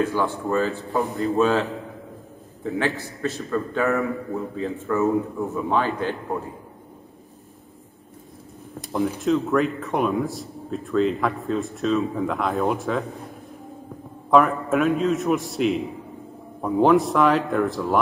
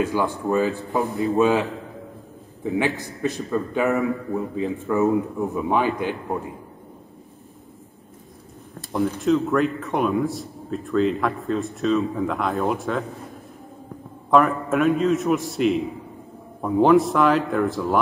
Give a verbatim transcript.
His last words probably were, "The next Bishop of Durham will be enthroned over my dead body." On the two great columns between Hatfield's tomb and the high altar are an unusual scene. On one side there is a